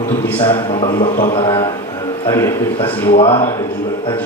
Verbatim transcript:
untuk bisa membagi waktu antara uh, tadi aktivitas di luar dan juga tadi